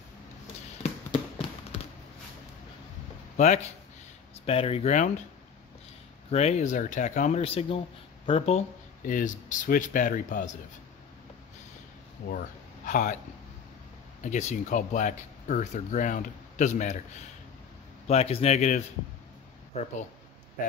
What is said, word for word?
Black is battery ground. Gray is our tachometer signal. Purple is switch battery positive. Or hot. I guess you can call black earth or ground. Doesn't matter. Black is negative. Purple